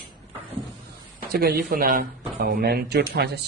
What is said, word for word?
这个衣服呢，呃，我们就穿一下。